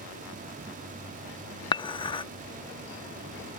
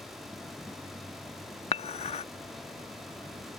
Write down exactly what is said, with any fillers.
(no speech)